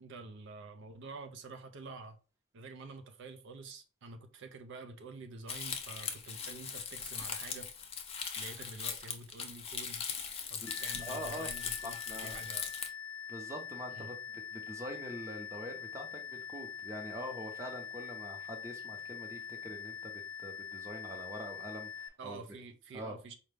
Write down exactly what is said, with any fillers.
ده الموضوع بصراحة طلع غير ما انا متخيل خالص. انا كنت فاكر بقى بتقول لي ديزاين، فكنت متخيل انت بتكتب على حاجة. لقيتك دلوقتي اهو بتقول لي كود، فبتعمل اه اه ديزاين. ما دي احنا حاجة. بالظبط، ما انت مم. بت- بت- بتديزاين ال- الدوائر بتاعتك بالكود. يعني اه هو فعلا كل ما حد يسمع الكلمة دي يفتكر ان انت بت بتديزاين على ورقة وقلم، او اه بت في في اه اه في